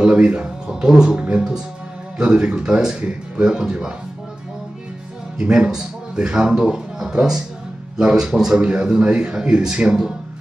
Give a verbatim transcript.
la vida con todos los sufrimientos y las dificultades que pueda conllevar, y menos dejando atrás la responsabilidad de una hija y diciendo